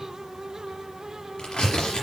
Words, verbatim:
(no speech)